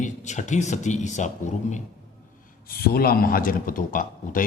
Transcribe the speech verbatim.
छठी सती ईसा पूर्व में सोलह महाजनपदों का उदय